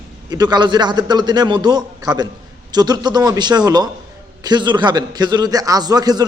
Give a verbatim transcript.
একটু কালো জিরা হাতের তালুতে নিয়ে মধু খাবেন। চতুর্থতম বিষয় হলো খেজুর খাবেন। খেজুর যদি আজওয়া খেজুর